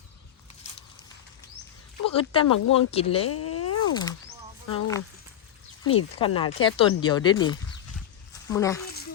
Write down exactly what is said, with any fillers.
บ่อึดแต่หมักม่วงกินแล้วเอานี่ขนาดแค่ต้นเดียวเด้อนี่มึงนะ